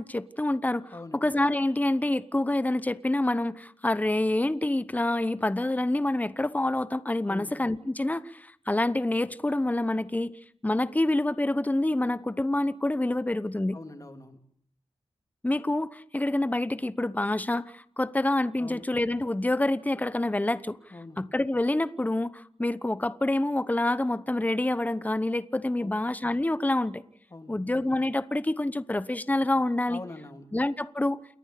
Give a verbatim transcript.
చెప్తూ ఉంటారు. అవునండి. ఒకసారి ఏంటి అంటే ఎక్కువగా ఏదైనా చెప్పినా మనం అర్రే! ఏంటి ఇట్లా ఈ పద్ధతులన్నీ మనం ఎక్కడ ఫాలో అవుతాం అని హ్మ్. మనసుకు అనిపించినా అలాంటివి నేర్చుకోవడం వల్ల మనకి, మనకి విలువ పెరుగుతుంది. మన కుటుంబానికి కూడా విలువ పెరుగుతుంది. అవునండి. అవునవును. మీకు ఎక్కడికైనా బయటికి ఇప్పుడు భాష కొత్తగా అవును. అనిపించొచ్చు. లేదంటే ఉద్యోగరీత్యా ఎక్కడికన్నా వెళ్ళొచ్చు. అవును. అక్కడికి వెళ్ళినప్పుడు మీకు ఒకప్పుడేమో ఒకలాగా మొత్తం రెడీ అవ్వడం కానీ, లేకపోతే మీ అవును. భాష అన్నీ ఒకలా ఉంటాయి. అవును. ఉద్యోగం అనేటప్పటికి కొంచెం ప్రొఫెషనల్‌గా ఉండాలి. అవునండి. అవును. అలాంటప్పుడు